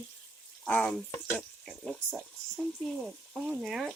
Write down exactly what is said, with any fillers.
Um, it, it looks like something was on that.